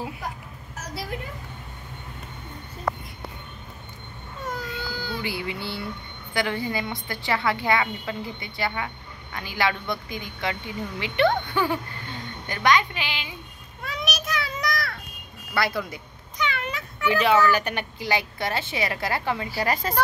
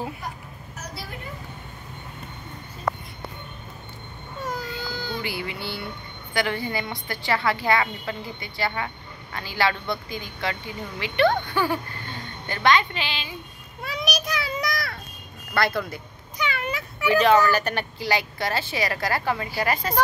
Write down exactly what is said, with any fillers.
Good evening. सर्वजण मस्त चहा घ्या, मी पण घेते चहा आणि लाडू बघते नी कंटिन्यू मिठू. तर बाय फ्रेंड. मम्मी थांब ना. बाय करून दे. व्हिडिओ आवडला तर नक्की लाईक करा, शेअर करा, कमेंट करा.